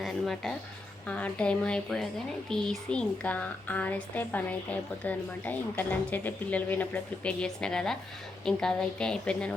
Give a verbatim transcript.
అనమాట. ఆ టైం అయిపోయాకనే తీసి ఇంకా ఆరేస్తే పని అయితే అయిపోతుంది అనమాట. ఇంకా లంచ్ అయితే పిల్లలు పోయినప్పుడే ప్రిపేర్ చేసిన కదా, ఇంకా అదైతే అయిపోయింది అనమాట.